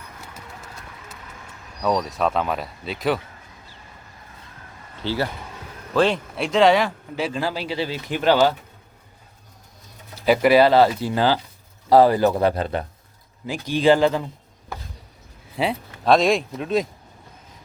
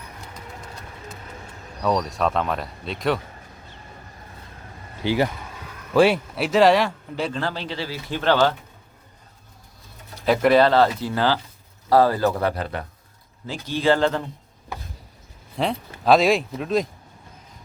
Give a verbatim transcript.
ਉਹ ਦੇ ਸਾਤਾ ਮਾਰਿਆ ਦੇਖਿਓ ਠੀਕ ਆ। ਓਏ ਇੱਧਰ ਆ ਜਾ ਡੇਗਣਾ ਪਈ ਕਿਤੇ ਵੇਖੀ ਭਰਾਵਾ। ਇੱਕ ਰਿਆ ਲਾਲ ਚੀਨਾ ਆਵੇ ਲੁਕਦਾ ਫਿਰਦਾ। ਨਹੀਂ ਕੀ ਗੱਲ ਆ ਤੈਨੂੰ ਹੈਂ? ਆ ਦੇ ਓਏ ਡੁੱਡੂ ਓਏ